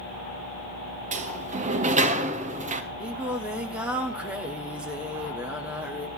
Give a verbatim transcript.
People think I'm crazy, but I'm not really.